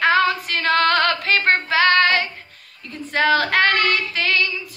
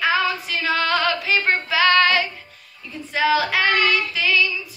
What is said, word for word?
ounce in a paper bag. You can sell anything.